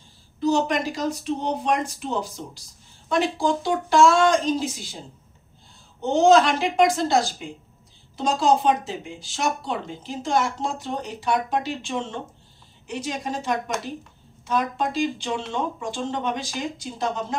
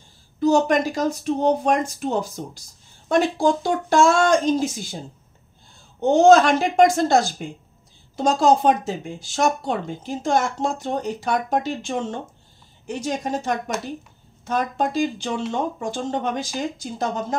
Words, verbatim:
Two of Pentacles, Two of Wands, Two of Swords. মানে কতটা indecision. ও hundred percent আসবে, তোমাকে অফার দেবে, সব করবে, কিন্তু একমাত্র এই থার্ড পার্টির জন্য, এই যে এখানে থার্ড পার্টি, থার্ড পার্টির জন্য প্রচণ্ডভাবে সে চিন্তা ভাবনা